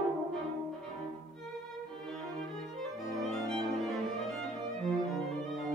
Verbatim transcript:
(no speech)